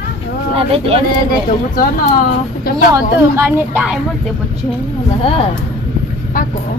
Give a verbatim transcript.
Này bây giờ em để chủ chó nó giống như tôi ăn hết đại một triệu một chuyến mà hơ ba cổ